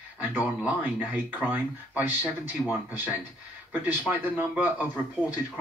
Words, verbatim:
and online hate crime by seventy-one percent. But despite the number of reported crimes,